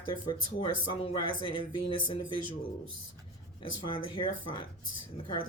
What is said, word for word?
For Taurus, Sun, Moon, Rising, and Venus individuals. Let's find the Hierophant and the card